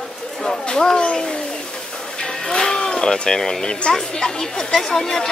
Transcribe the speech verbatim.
Whoa. I don't think anyone needs That's, it. That, you put this on your